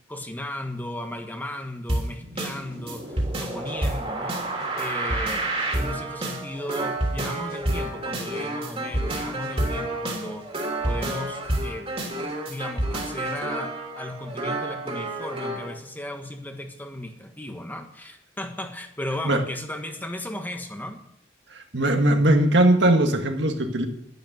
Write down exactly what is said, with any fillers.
cocinando, amalgamando, mezclando, proponiendo, ¿no? Eh, en un cierto sentido, llegamos en el tiempo cuando leemos a Homero, llegamos en el tiempo cuando podemos, eh, digamos, acceder a, a los contenidos de la cuneiforme, aunque a veces sea un simple texto administrativo, ¿no? Pero vamos, me, que eso también, también somos eso, ¿no? Me, me, me encantan los ejemplos que utilizan